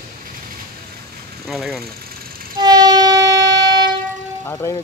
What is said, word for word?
అలాగే ఉంది ఆ ట్రైన్